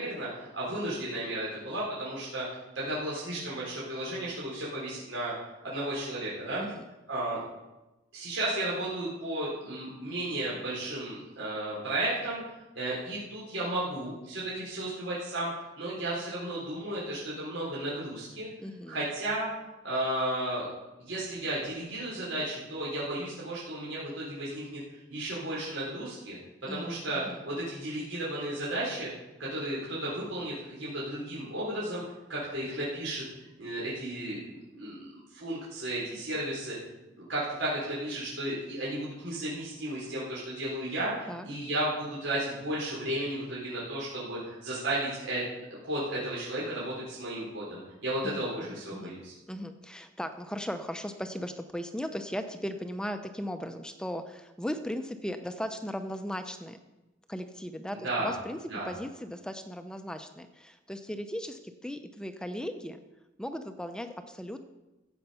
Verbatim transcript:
а вынужденная мера это была, потому что тогда было слишком большое приложение, чтобы все повесить на одного человека, да. Мгм. А, сейчас я работаю по м, менее большим э, проектам, э, и тут я могу все-таки все успевать сам, но я все равно думаю, это, что это много нагрузки, Мгм. хотя а, если я делегирую задачи, то я боюсь того, что у меня в итоге возникнет еще больше нагрузки, потому Мгм. что Мгм. вот эти делегированные задачи, которые кто-то выполнит каким-то другим образом, как-то их напишет, э, эти м, функции, эти сервисы, как-то так их напишет, что и они будут несовместимы с тем, то, что делаю я, и Так. я буду тратить больше времени в итоге на то, чтобы заставить эт- код этого человека работать с моим кодом. Я вот этого Мгм. больше Мгм. всего Мгм. боюсь. Мгм. Так, ну хорошо, хорошо, спасибо, что пояснил. То есть я теперь понимаю таким образом, что вы, в принципе, достаточно равнозначны в коллективе, да, то есть у вас, в Да, принципе, да. позиции достаточно равнозначные. То есть теоретически ты и твои коллеги могут выполнять абсолютно